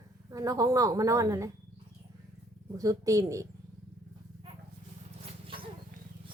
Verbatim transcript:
น้องของน้องมานอนนั่นแหละบุสุดตีนอีก